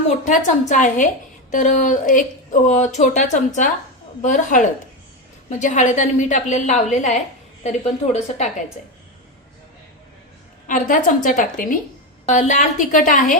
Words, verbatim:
मोठा चमचा आहे तर एक छोटा चमचा भर हळद, म्हणजे हळद आणि मीठ आपल्याला लावलेलं आहे तरी पण थोडंसं टाकायचं आहे. अर्धा चमचा टाकते मी. लाल तिखट आहे